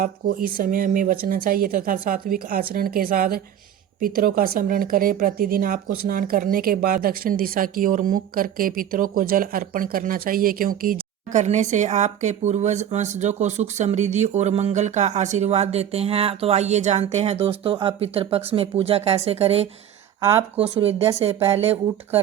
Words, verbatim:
आपको इस समय में बचना चाहिए तथा सात्विक आचरण के साथ पितरों का स्मरण करें। प्रतिदिन आपको स्नान करने के बाद दक्षिण दिशा की ओर मुख करके पितरों को जल अर्पण करना चाहिए, क्योंकि करने से आपके पूर्वज वंशजों को सुख समृद्धि और मंगल का आशीर्वाद देते हैं। तो आइए जानते हैं दोस्तों अब पितृपक्ष में पूजा कैसे करें। आपको सूर्योदय से पहले उठकर